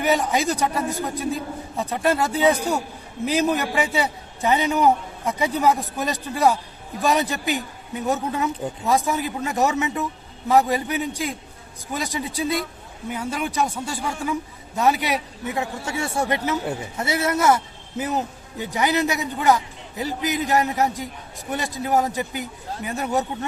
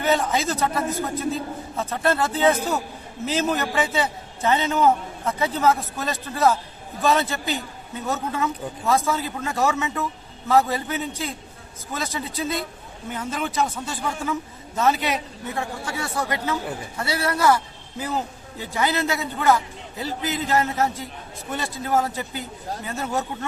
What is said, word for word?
వేల ఐదు చట్టం తీసుకొచ్చింది. ఆ చట్టాన్ని రద్దు చేస్తూ మేము ఎప్పుడైతే జాయిన్ అయినామో అక్కడి మాకు స్కూల్ అసిస్టెంట్గా ఇవ్వాలని చెప్పి మేము కోరుకుంటున్నాం. వాస్తవానికి ఇప్పుడున్న గవర్నమెంట్ మాకు ఎల్పీ నుంచి స్కూల్ అసిస్టెంట్ ఇచ్చింది. మేము అందరం చాలా సంతోషపడుతున్నాం. దానికే మేము ఇక్కడ కృతజ్ఞత సభ పెట్టినాం. అదేవిధంగా మేము జాయిన్ అయిన దగ్గర నుంచి కూడా ఎల్పీని జాయిన్ కాంచి స్కూల్ అసిస్టెంట్ ఇవ్వాలని చెప్పి మేము అందరం కోరుకుంటున్నాం.